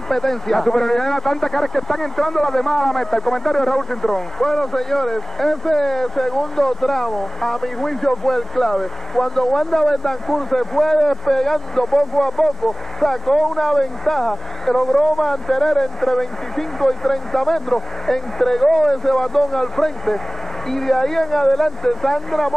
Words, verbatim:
competencia. La superioridad era tanta que ahora es que están entrando las demás a la meta. El comentario de Raúl Cintrón. Bueno, señores, ese segundo tramo, a mi juicio, fue el clave. Cuando Wanda Betancourt se fue despegando poco a poco, sacó una ventaja que logró mantener entre veinticinco y treinta metros, entregó ese batón al frente y de ahí en adelante Sandra